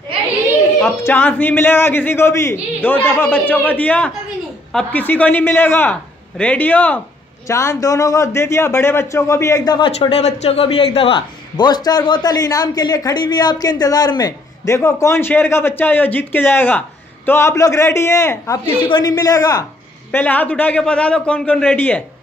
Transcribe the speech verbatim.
अब चांस नहीं मिलेगा किसी को भी। दो दफा बच्चों को दिया, अब किसी को नहीं मिलेगा। रेडियो चांस दोनों को दे दिया, बड़े बच्चों को भी एक दफा, छोटे बच्चों को भी एक दफा। बूस्टर बोतल इनाम के लिए खड़ी हुई है आपके इंतजार में। देखो कौन शेर का बच्चा है जो जीत के जाएगा। तो आप लोग रेडी हैं? अब किसी को नहीं मिलेगा। पहले हाथ उठा के बता दो कौन कौन रेडी है।